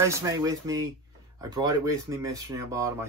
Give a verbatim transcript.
Resume with me. I brought it with me, Mister Nail Bottom. I